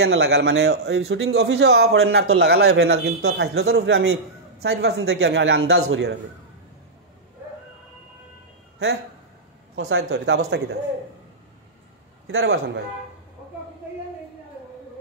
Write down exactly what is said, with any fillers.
না লাগাল মানে এই শুটিং অফিসে আওয়া পড়েন না তো লাগালা হবে না কিন্তু খাইলতর উপরে আমি ষাট পার্সেন্ট থেকে আমি খালি আন্দাজ করি রাখি হ্যাঁ সঁচাই ধরি তা অবস্থা কিতা কিতারে পারছেন ভাই